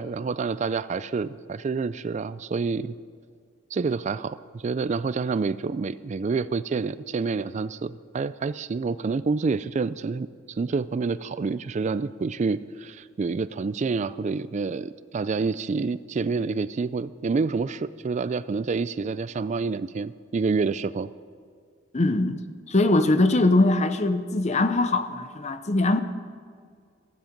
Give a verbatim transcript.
然后但是大家还是还是认识啊，所以这个都还好，我觉得，然后加上每周每每个月会见两见面两三次，还还行。我可能公司也是这样从从这方面的考虑，就是让你回去有一个团建啊，或者有个大家一起见面的一个机会，也没有什么事，就是大家可能在一起在家上班一两天，一个月的时候。嗯，所以我觉得这个东西还是自己安排好嘛，是吧？自己安